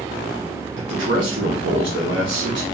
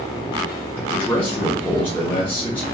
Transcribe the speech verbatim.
The dress wear poles that last six